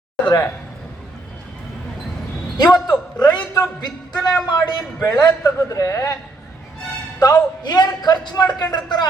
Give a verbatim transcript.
ಇವತ್ತು ರೈತರು ಬಿತ್ತನೆ ಮಾಡಿ ಬೆಳೆ ತೆಗೆದ್ರೆ ತಾವು ಏನ್ ಖರ್ಚು ಮಾಡ್ಕೊಂಡಿರ್ತಾರ